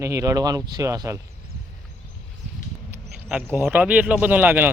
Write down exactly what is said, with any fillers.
નહીં રડવાનું જ છે આ સાલ. આ ઘોટો બી એટલો બધો લાગેલો